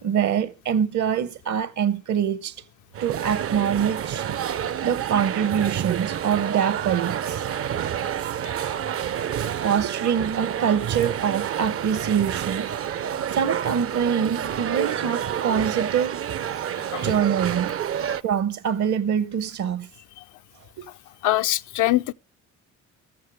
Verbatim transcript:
where employees are encouraged to acknowledge the contributions of their colleagues, fostering a culture of appreciation. Some companies even have positive journaling prompts available to staff. Uh, strength